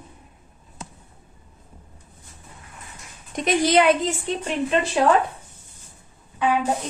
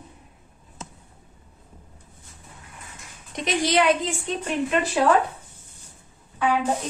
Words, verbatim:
ठीक है, ये आएगी इसकी प्रिंटेड शर्ट एंड